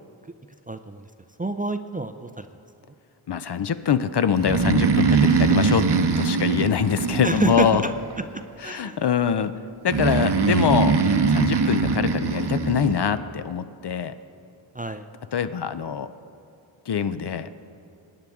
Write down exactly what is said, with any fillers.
くいくつかあると思うんですけど、その場合っていうのはどうされてます？まあ、さんじゅっぷんかかる問題はさんじゅっぷんかけてやりましょうとしか言えないんですけれども、うん、だからでもさんじゅっぷんかかるからやりたくないなって思って、はい。例えばあのゲームで